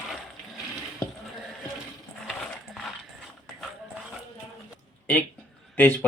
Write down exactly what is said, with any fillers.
एक तेजपत्ता